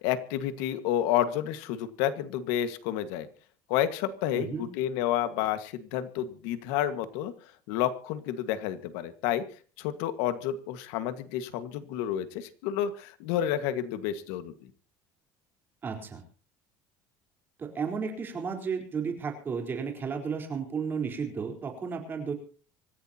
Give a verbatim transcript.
Activity ও অর্জনের সুযোগটা কিন্তু বেশ কমে যায়। কয়েক সপ্তাহে হুম, হুম। গুটিয়ে নেওয়া বা সিদ্ধান্ত দ্বিধার মতো লক্ষণ কিন্তু দেখা দিতে পারে। তাই ছোট অর্জন ও সামাজিক যে সংযোগগুলো রয়েছে সেগুলো ধরে রাখা কিন্তু বেশ জরুরি। আচ্ছা। তো এমন একটি সমাজে যদি থাকতো যেখানে খেলাধুলা সম্পূর্ণ নিষিদ্ধ, তখন আপনার দ